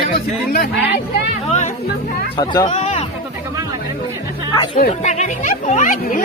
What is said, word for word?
Thật chưa?